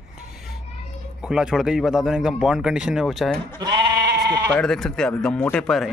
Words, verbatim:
खुला छोड़ के भी बता दो एकदम बॉन्ड कंडीशन में बचा है। इसके पैर देख सकते हैं आप, एकदम मोटे पैर है।